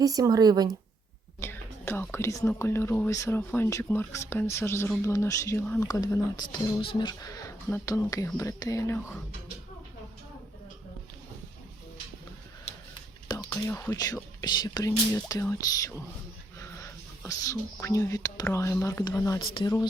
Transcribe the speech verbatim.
вісім гривень. Так, різнокольоровий сарафанчик Марк Спенсер, зроблена Шрі-Ланка, дванадцятий розмір, на тонких бретелях. Так, а я хочу ще приміряти оцю сукню від Primark, дванадцятий розмір.